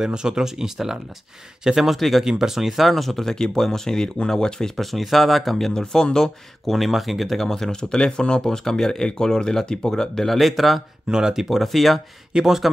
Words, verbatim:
nosotros instalarlas. Si hacemos clic aquí en personalizar, nosotros de aquí podemos añadir una watch face personalizada, cambiando el fondo con una imagen que tengamos de nuestro teléfono. Podemos cambiar el color de la, de la letra, no la tipografía, y podemos cambiar